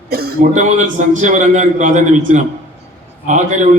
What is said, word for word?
మొట్టమొదటి సంక్షేమ రంగానికి ప్రాధాన్యం ఇచ్చినాం. ఆకలి